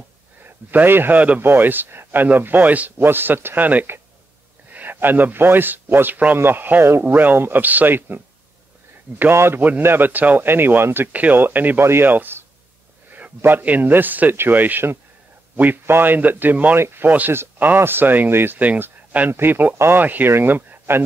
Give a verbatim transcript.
They heard a voice, and the voice was satanic. And the voice was from the whole realm of Satan. God would never tell anyone to kill anybody else. But in this situation, we find that demonic forces are saying these things, and people are hearing them, and